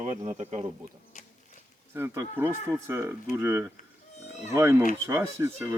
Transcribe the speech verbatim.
проведена така робота? Це не так просто, це дуже гайно в часі. Це